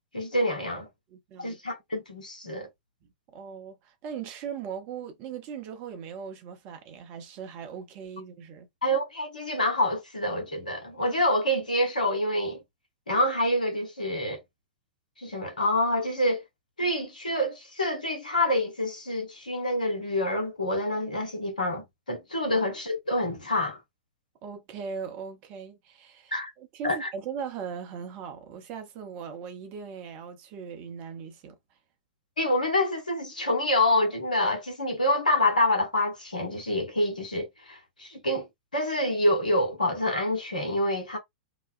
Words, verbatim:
就是这两样，这样子。是他们的主食。哦，那你吃蘑菇那个菌之后有没有什么反应？还是还 OK？就是还 OK，其实蛮好吃的，我觉得，我觉得我可以接受，因为，然后还有一个就是是什么？哦，就是最去吃的最差的一次是去那个女儿国的那那些地方，的住的和吃的都很差。OK OK，听起来真的很很好。我下次我我一定也要去云南旅行。对，我们那是是穷游，真的。其实你不用大把大把的花钱，就是也可以，就是是跟，但是有有保证安全，因为他